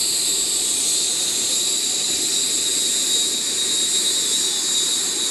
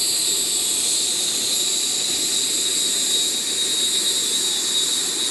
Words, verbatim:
(no speech)